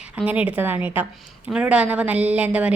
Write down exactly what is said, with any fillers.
അങ്ങനെ എടുത്തതാണ് കേട്ടോ. ഞങ്ങളിവിടെ വന്നപ്പോൾ നല്ല എന്താ പറയുക